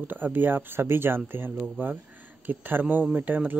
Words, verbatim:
तो अभी आप सभी जानते हैं लोग बाग कि थर्मोमीटर मतलब